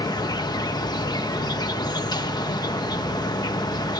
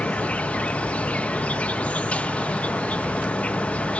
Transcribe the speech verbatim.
(no speech)